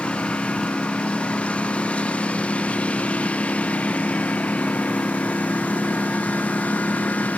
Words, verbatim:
(no speech)